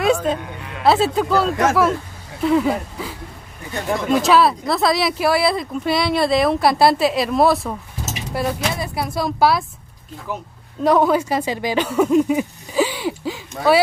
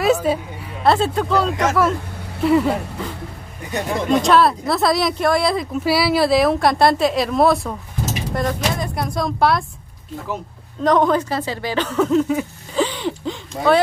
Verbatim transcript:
¿Viste? Hace tucún, tucún. Muchachos, no sabían que hoy es el cumpleaños de un cantante hermoso, pero que ya descansó en paz. King Kong. No, es cancerbero. Hoy